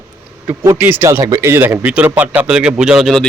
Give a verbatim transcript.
একটু কোটি স্টাইল থাকবে। এই যে দেখেন ভিতরের পার্টটা আপনাদেরকে বোঝানোর জন্য